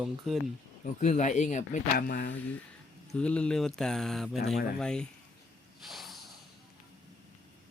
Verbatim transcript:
ลงขึ้นลงขึ้นไรเองอ่ะไม่ตามมาเมื่อกี้พื้นเร็วๆตาไปไหนก็ไป